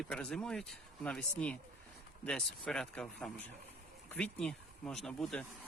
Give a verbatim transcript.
перезимують, навесні десь порядка там вже в квітні можна буде